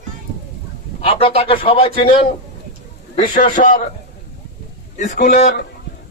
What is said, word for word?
আপনারা তাকে সবাই চিনেন। বিশ্বেশ্বর স্কুলের